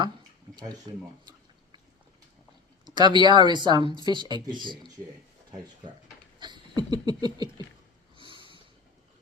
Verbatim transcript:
泰式吗 ？Caviar is um fish eggs. Fish eggs, yeah. Tastes crap.